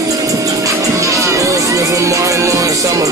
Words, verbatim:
Smith and Martin Lawrence, I'm a